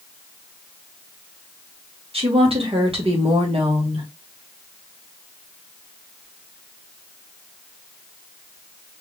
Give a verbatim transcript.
She wanted her to be more known.